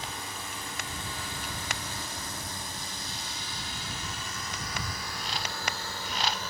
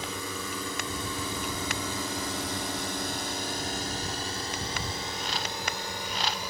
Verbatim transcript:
(no speech)